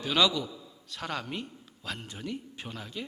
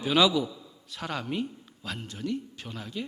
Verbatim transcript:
변하고 사람이 완전히 변하게